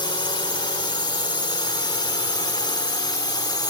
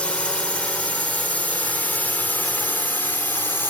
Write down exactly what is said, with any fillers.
(no speech)